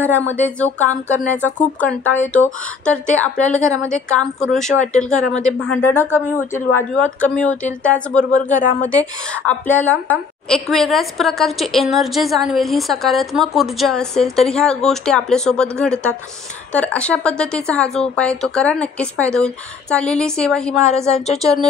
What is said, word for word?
घरामध्ये जो काम करण्याचा खूप कंटाळा येतो तर ते आपल्याला घरामध्ये काम करूशी वाटेल, घरामध्ये भांडणं कमी होतील, वादविवाद कमी होतील, त्याचबरोबर घरामध्ये आपल्याला एक वेगळ्याच प्रकारची एनर्जी जाणवेल, ही सकारात्मक ऊर्जा असेल तर ह्या गोष्टी आपल्यासोबत घडतात. तर अशा पद्धतीचा हा जो उपाय तो करा, नक्कीच फायदा होईल. चाललेली सेवा ही महाराजांच्या चरणी